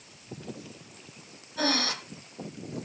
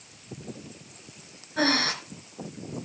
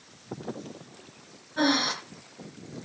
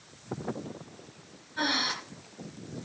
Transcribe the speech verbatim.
(no speech)